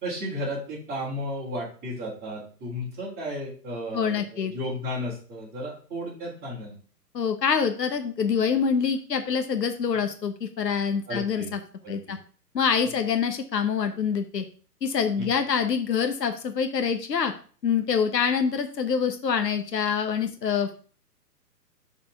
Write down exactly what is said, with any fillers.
कशी घरातली कामं वाटली जातात? तुमचं काय अ, हो, नक्कीच. योगदान असतं? जरा थोडक्यात सांगा ना? हो, काय होतं आता दिवाळी म्हटली, की आपल्याला सगळंच लोड असतो, की फराळांचा, घर अगदी, साफ-सफाईचा. अगदी. मग आई सगळ्यांना अशी कामं वाटून देते, की हं. सगळ्यात आधी घर साफ-सफाई करायची हां. तेव त्यानंतरच सगळे वस्तू आणायच्या आणि स अ